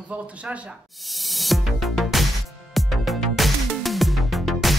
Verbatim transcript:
Volto já já.